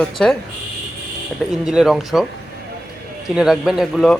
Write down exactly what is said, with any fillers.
হচ্ছে একটা ইঞ্জিনের অংশ, চিনে রাখবেন। এগুলো